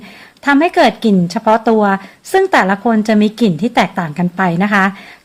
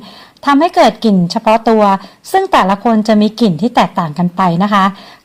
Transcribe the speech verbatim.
ทำให้เกิดกลิ่นเฉพาะตัวซึ่งแต่ละคนจะมีกลิ่นที่แตกต่างกันไปนะคะ